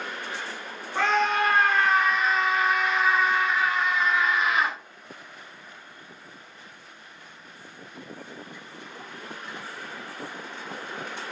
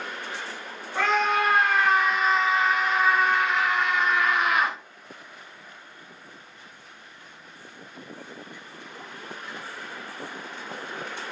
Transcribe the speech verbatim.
(no speech)